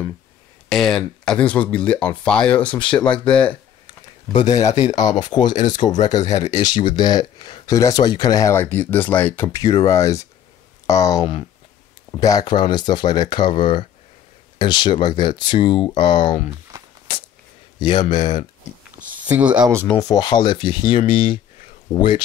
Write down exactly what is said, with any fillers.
and I think it's supposed to be lit on fire or some shit like that. But then I think, um, of course, Interscope Records had an issue with that, so that's why you kind of had like the, this like computerized um, background and stuff like that, cover and shit like that too. Um, yeah, man. Singles albums known for Holla If You Hear Me, which